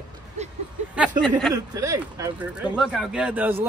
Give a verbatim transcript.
Until the end of today. But look how good those look.